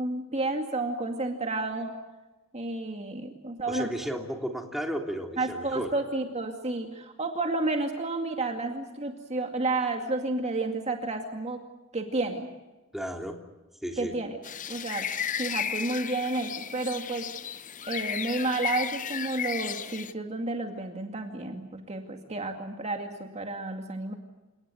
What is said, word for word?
pienso, un concentrado, eh, o sea, O sea, que sea uno un poco más caro, pero que más sea mejor. costosito, sí. O por lo menos como mirar las instrucciones, las, los ingredientes atrás, como que tiene, Claro, sí, que sí. tiene. O sea, fíjate muy bien en eso, pero pues eh, muy mal a veces como los sitios donde los venden también, porque pues ¿qué va a comprar eso para los animales?